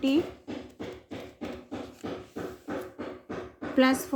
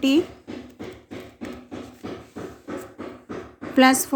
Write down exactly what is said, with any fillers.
T plus